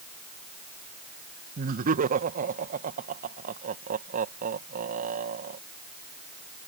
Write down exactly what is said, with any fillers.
(no speech)